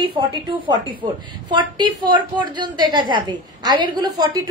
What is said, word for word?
Forty two, forty four, forty four পর্যন্ত এটা যাবে। আগের গুলো ফর্টি